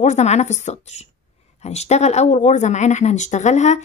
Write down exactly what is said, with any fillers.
غرزة معانا في السطر. هنشتغل اول غرزة معانا احنا هنشتغلها